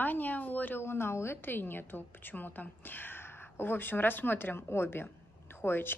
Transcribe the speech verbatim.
Аня Орион, а у этой нету почему-то. В общем, рассмотрим обе хоечки.